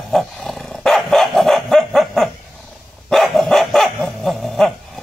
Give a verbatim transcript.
(no speech)